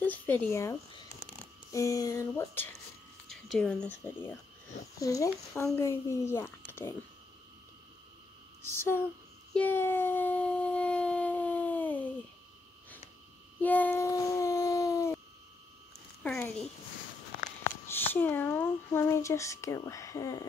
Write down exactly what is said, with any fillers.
this video and what to do in this video. So today I'm going to be reacting. So, yay! Yay! Alrighty. So, let me just go ahead